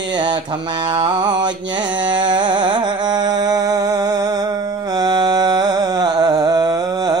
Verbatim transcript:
khăm áo nhé